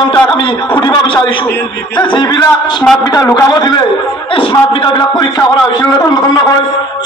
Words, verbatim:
আমি সুধিব বিচাৰিছো যিবিলাক স্মাৰ্ট মিটাৰ লুকাব দিলে এই স্মাৰ্ট মিটাৰবিলাক পৰীক্ষা কৰা হৈছিল নতুন নতুনকৈ